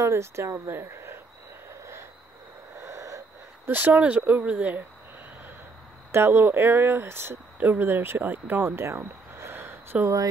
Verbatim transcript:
The sun is down there. The sun is over there. That little area, it's over there, it's like gone down. So like